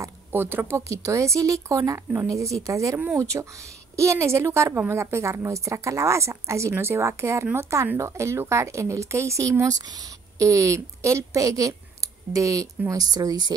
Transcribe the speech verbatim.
otro poquito de silicona, no necesita hacer mucho, y en ese lugar vamos a pegar nuestra calabaza. Así no se va a quedar notando el lugar en el que hicimos eh, el pegue de nuestro diseño.